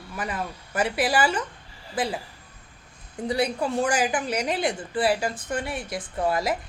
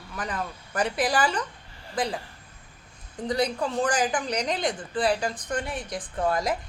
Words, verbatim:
మన వరిపేలాలు, బెల్లం. ఇందులో ఇంకో మూడు ఐటమ్ లేనే లేదు, టూ ఐటమ్స్తోనే చేసుకోవాలి.